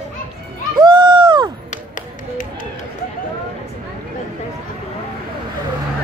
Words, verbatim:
Woo!